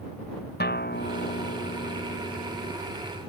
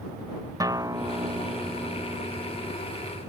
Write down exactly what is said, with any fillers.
(no speech)